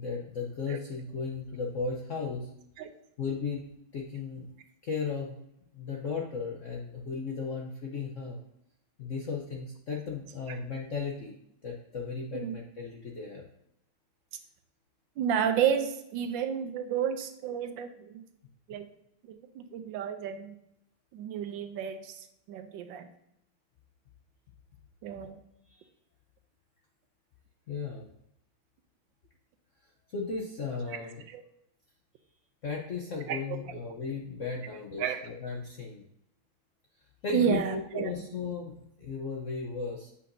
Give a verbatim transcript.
that the girls is going to the boy's house, who will be taking care of the daughter and who will be the one feeding her. These all things. That's the uh, mentality. That's the very bad mentality they have. Nowadays, even the roads say that like in-laws and newlyweds and everyone. Yeah. Yeah. So these um, parties are going uh, very bad nowadays. What I'm seeing. Like Yeah. before also, it was very worse.